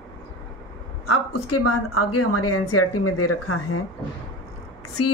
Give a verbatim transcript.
अब उसके बाद आगे हमारे एनसीईआरटी में दे रखा है सी